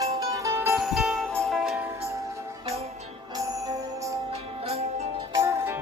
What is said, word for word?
(no speech)